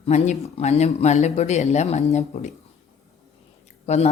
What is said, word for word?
മഞ്ഞ മഞ്ഞ മല്ലിപ്പൊടി അല്ല മഞ്ഞൾപ്പൊടി. അപ്പം